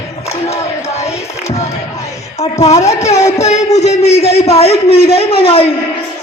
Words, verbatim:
अठारह के होते ही मुझे मिल गई बाइक, मिल गई मोबाइल।